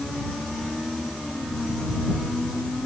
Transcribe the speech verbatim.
(no speech)